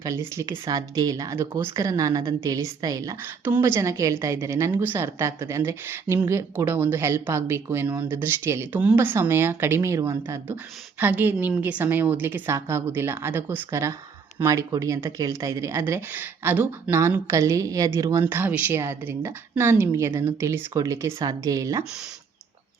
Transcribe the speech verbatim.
ಕಲಿಸಲಿಕ್ಕೆ ಸಾಧ್ಯ ಇಲ್ಲ. ಅದಕ್ಕೋಸ್ಕರ ನಾನು ಅದನ್ನು ತಿಳಿಸ್ತಾ ಇಲ್ಲ. ತುಂಬ ಜನ ಕೇಳ್ತಾ ಇದ್ದಾರೆ, ನನಗೂ ಸಹ ಅರ್ಥ ಆಗ್ತದೆ. ಅಂದರೆ ನಿಮಗೆ ಕೂಡ ಒಂದು ಹೆಲ್ಪ್ ಆಗಬೇಕು ಎನ್ನುವ ಒಂದು ದೃಷ್ಟಿಯಲ್ಲಿ. ತುಂಬ ಸಮಯ ಕಡಿಮೆ ಇರುವಂಥದ್ದು, ಹಾಗೆ ನಿಮಗೆ ಸಮಯ ಓದಲಿಕ್ಕೆ ಸಾಕಾಗೋದಿಲ್ಲ, ಅದಕ್ಕೋಸ್ಕರ ಮಾಡಿಕೊಡಿ ಅಂತ ಕೇಳ್ತಾ ಇದ್ದೀರಿ. ಆದರೆ ಅದು ನಾನು ಕಲಿಯದಿರುವಂತಹ ವಿಷಯ ಆದ್ದರಿಂದ ನಾನು ನಿಮಗೆ ಅದನ್ನು ತಿಳಿಸ್ಕೊಡ್ಲಿಕ್ಕೆ ಸಾಧ್ಯ ಇಲ್ಲ.